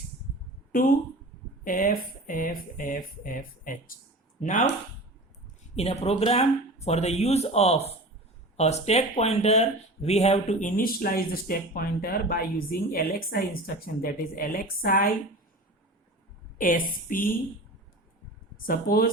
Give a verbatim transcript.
two F F F F H. Now in a program, for the use of a stack pointer, we have to initialize the stack pointer by using L X I instruction, that is L X I S P. Suppose